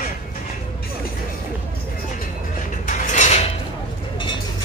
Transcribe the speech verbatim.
(no speech)